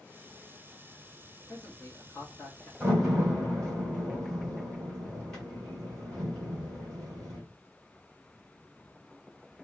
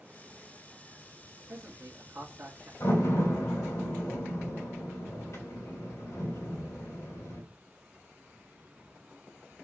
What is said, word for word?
Presently, a Costa